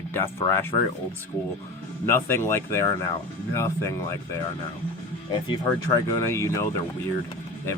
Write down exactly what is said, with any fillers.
death thrash, very old school. Nothing like they are now. Nothing like they are now. If you've heard Trigona, you know they're weird.